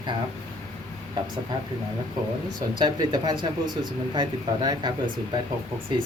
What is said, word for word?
ครับปรับสภาพผิวหนังและขนสนใจผลิตภัณฑ์แชมพูสูตรสมุนไพรติดต่อได้ครับเบอร์ศูนย์ แปด หก หก สี่